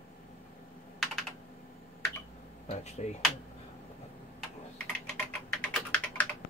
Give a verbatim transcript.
Actually,